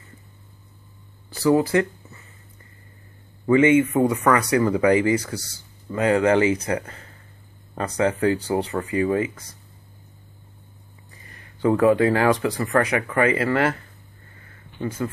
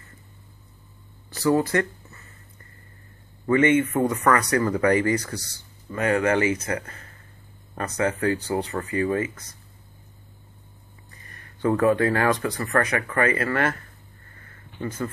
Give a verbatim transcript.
sorted. We leave all the frass in with the babies because they'll eat it. That's their food source for a few weeks. So all we've got to do now is put some fresh egg crate in there and some